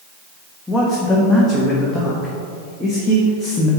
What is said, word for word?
What's the matter with the dog? Is he smelling?